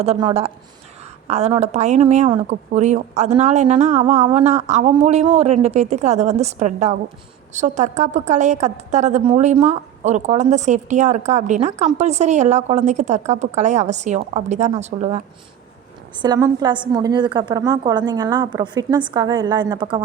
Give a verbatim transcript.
அதனோட அதனோட பயனுமே அவனுக்கு புரியும். அதனால் என்னென்னா அவன் அவனா அவன் மூலியமாக ஒரு ரெண்டு பேர்த்துக்கு அது வந்து ஸ்ப்ரெட் ஆகும். ஸோ தற்காப்பு கலையை கற்றுத்தரது மூலிமா ஒரு குழந்த சேஃப்டியாக இருக்கா அப்படின்னா கம்பல்சரி எல்லா குழந்தைக்கும் தற்காப்பு கலை அவசியம் அப்படி தான் நான் சொல்லுவேன். சிலம்பம் கிளாஸ் முடிஞ்சதுக்கப்புறமா குழந்தைங்கள்லாம் அப்புறம் ஃபிட்னஸ்க்காக எல்லாம் இந்த பக்கம்